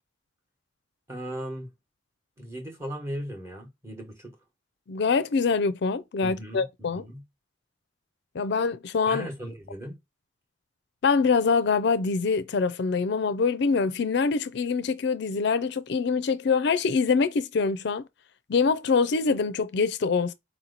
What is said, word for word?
Em, yedi falan veririm ya. Yedi buçuk. Gayet güzel bir puan. Hı Gayet güzel hı, bir hı puan. hı. Ya ben şu Sen en an son ne izledin? ben biraz daha galiba dizi tarafındayım ama böyle bilmiyorum. Filmler de çok ilgimi çekiyor, diziler de çok ilgimi çekiyor. Her şeyi izlemek istiyorum şu an. Game of Thrones'u izledim çok geç de olsa.